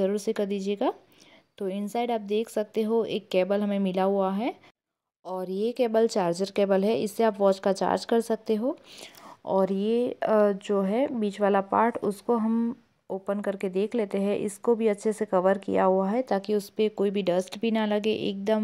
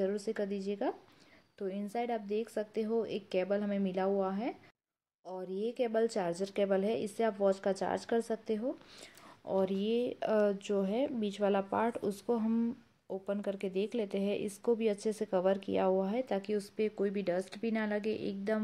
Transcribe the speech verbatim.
ज़रूर से कर दीजिएगा। तो इनसाइड आप देख सकते हो एक केबल हमें मिला हुआ है और ये केबल चार्जर केबल है, इससे आप वॉच का चार्ज कर सकते हो। और ये जो है बीच वाला पार्ट उसको हम ओपन करके देख लेते हैं। इसको भी अच्छे से कवर किया हुआ है ताकि उस पर कोई भी डस्ट भी ना लगे, एकदम